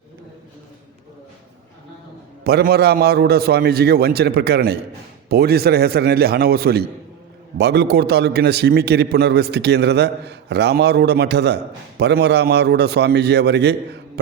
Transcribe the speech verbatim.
ಪರಮರಾಮಾರೂಢ ಸ್ವಾಮೀಜಿಗೆ ವಂಚನೆ ಪ್ರಕರಣ, ಪೊಲೀಸರ ಹೆಸರಿನಲ್ಲಿ ಹಣ ವಸೂಲಿ. ಬಾಗಲಕೋಟೆ ತಾಲೂಕಿನ ಸೀಮಿಕೇರಿ ಪುನರ್ವಸತಿ ಕೇಂದ್ರದ ರಾಮಾರೂಢ ಮಠದ ಪರಮರಾಮಾರೂಢ ಸ್ವಾಮೀಜಿ ಅವರಿಗೆ